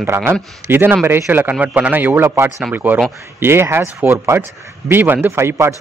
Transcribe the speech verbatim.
பண்ணுறாங்க. இதை நம்ம ரேஷியோவில் கன்வெர்ட் பண்ணோன்னா எவ்வளோ பார்ட்ஸ் நம்மளுக்கு வரும்? ஏ ஹேஸ் ஃபோர் பார்ட்ஸ், பி வந்து ஃபைவ் பார்ட்ஸ்